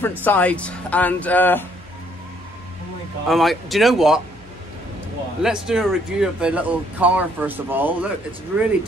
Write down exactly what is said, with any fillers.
different sides, and uh, oh my god! I'm like, do you know what? What? Let's do a review of the little car first of all. Look, it's really